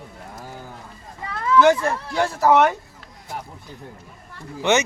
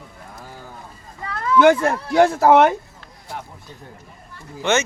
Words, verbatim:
কি হয়েছে কি হয়েছে তাও ভাই? ওই